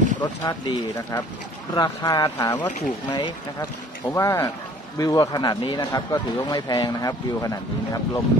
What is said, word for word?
รสชาติดีนะครับราคาถามว่าถูกไหมนะครับผมว่าวิวขนาดนี้นะครับก็ถือว่าไม่แพงนะครับวิวขนาดนี้นะครับลม